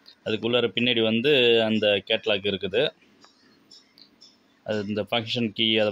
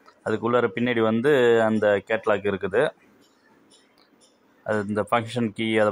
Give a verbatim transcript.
அதுக்குள்ளார பின்னாடி வந்து அந்த கேட்லாக் இருக்குது. அது இந்த ஃபங்க்ஷன் கீ அதை